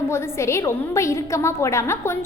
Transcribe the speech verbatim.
போது சரி ரொம்ப இறுக்கமாக போடாமல் கொஞ்சம்